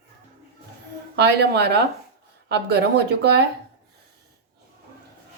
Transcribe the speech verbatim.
Oil हमारा अब गर्म हो चुका है।